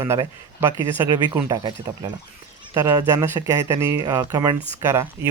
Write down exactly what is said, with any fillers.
होणार आहे, बाकीचे सगळे विकून टाकायचे आहेत आपल्याला. तर ज्यांना शक्य आहे त्यांनी कमेंट्स करा.